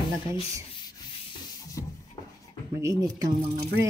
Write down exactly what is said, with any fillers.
Wala guys. Mag-init kang mga bread.